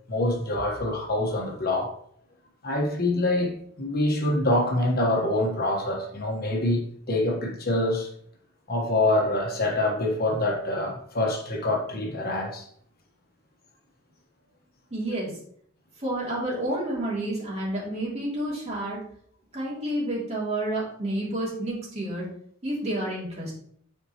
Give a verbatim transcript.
most joyful house on the block. I feel like we should document our own process. You know, maybe take a pictures of our uh, setup before that uh, first trick or treat arrives. Yes, for our own memories and maybe to share kindly with our neighbors next year if they are interested.